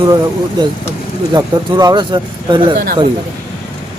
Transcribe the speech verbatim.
Doctor થોડું આવડે છે એટલે કરીએ.